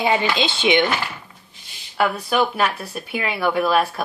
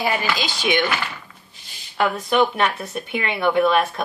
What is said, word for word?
I had an issue of the soap not disappearing over the last couple